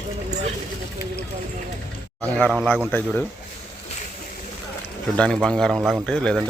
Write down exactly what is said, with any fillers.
బంగారం లాగా ఉంటాయి చూడు, చూడ్డానికి బంగారం లాగా ఉంటాయి, లేదంటే